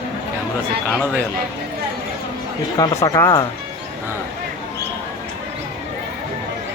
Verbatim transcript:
Camera C ಕಾಣೋದೇ ಇಲ್ಲ. ಇದು ಕಂಡ್ರೆ ಸಾಕಾ? ಹಾಂ.